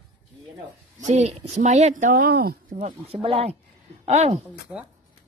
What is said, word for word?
Si Semayat oh sebelah. Oh.